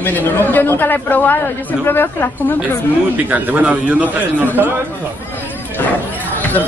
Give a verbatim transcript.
Yo nunca la he probado, yo siempre ¿No? veo que las comen. Es muy picante, bueno, yo no casi no lo como.